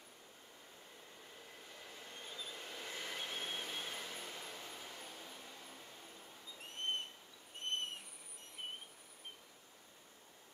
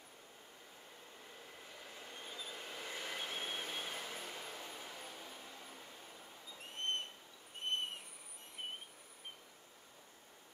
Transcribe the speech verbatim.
(no speech)